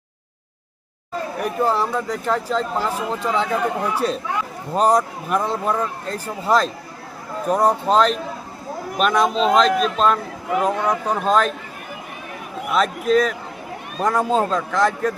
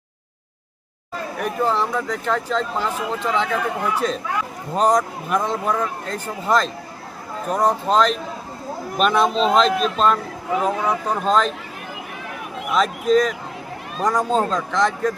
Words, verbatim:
এইটা আমরা দেখাই চাই পাঁচশো বছর আগে থেকে হচ্ছে ভট ভাড়াল ভরাল এইসব হয়, চড়ক হয়, বানামো হয়, জীবান রগরতন হয়। আজকে বানামো হবে, কাজকে